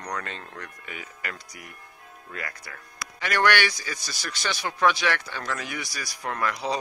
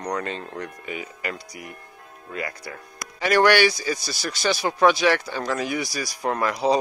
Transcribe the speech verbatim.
morning with a empty reactor. Anyways, it's a successful project. I'm gonna use this for my whole